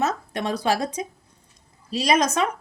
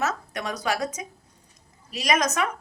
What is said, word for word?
માં તમારું સ્વાગત છે. લીલા લસણ